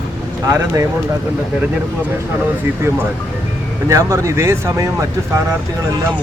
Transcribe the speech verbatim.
ആരെ നിയമം ഉണ്ടാക്കേണ്ടത്? തെരഞ്ഞെടുപ്പ് കമ്മീഷനാണോ സി പി എം ആണ്? അപ്പം ഞാൻ പറഞ്ഞു ഇതേ സമയം മറ്റു സ്ഥാനാർത്ഥികളെല്ലാം